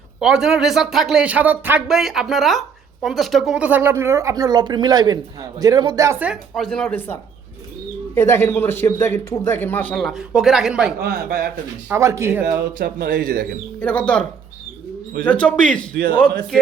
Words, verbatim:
Original racer থাকলে এই সাদা থাকবেই, আপনারা পঞ্চাশটা কবুতর থাকলে আপনারা আপনার লপটি মিলাইবেন, যেটার মধ্যে আছে অরিজিনাল রেসার। এই দেখেন বন্ধুরা, শেপ দেখেন, ঠুট দেখেন, মাশাআল্লাহ। ওকে রাখেন ভাই। হ্যাঁ ভাই, একটা জিনিস আবার কি হচ্ছে আপনার, এই যে দেখেন, এটা কত? চব্বিশ। ওকে।